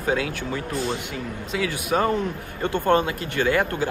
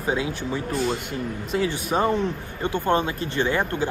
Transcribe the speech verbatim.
diferente, muito assim, sem edição. Eu tô falando aqui direto,